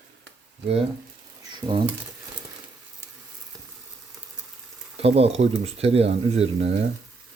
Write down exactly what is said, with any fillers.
Ve şu an tabağa koyduğumuz tereyağının üzerine